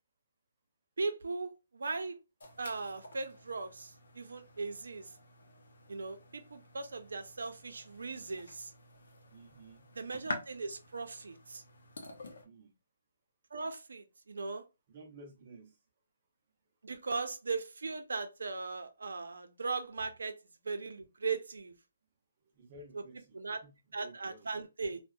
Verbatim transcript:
People, why uh fake drugs even exist, you know, people, because of their selfish reasons, Mm-hmm. the major thing is profit. Mm. Profit, you know, Joblessness. because they feel that uh, uh drug market is very lucrative, It's very so lucrative. people So now people take that take drugs. advantage.